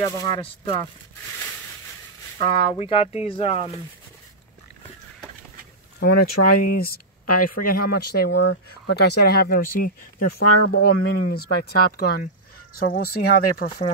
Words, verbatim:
We have a lot of stuff. Uh, we got these, um, I want to try these. I forget how much they were. Like I said, I have the receipt. They're Fireball Minis by Top Gun. So we'll see how they perform.